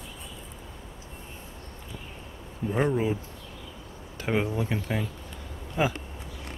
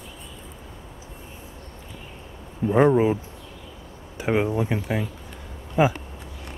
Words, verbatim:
Railroad type of looking thing. Huh.